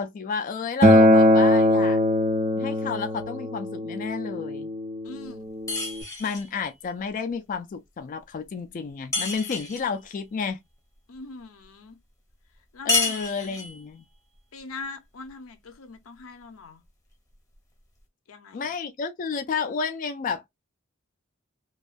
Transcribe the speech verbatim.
บอกสิว่า เอ๊ย เราแบบว่าอยากให้เขา แล้วเขาต้องมีความสุขแน่ ๆ เลย อืม มันอาจจะไม่ได้มีความสุขสำหรับเขาจริง ๆ ไง มันเป็นสิ่งที่เราคิดไง อื้อฮือ แล้ว เออ อะไรอย่างเงี้ย ปีหน้าอ้วนทำไง ก็คือไม่ต้องให้แล้วเนาะ ยังไง? ไม่ ก็คือถ้าอ้วนยังแบบ